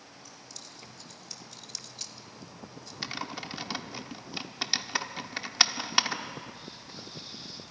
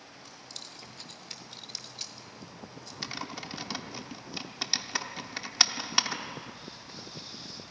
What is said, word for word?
(no speech)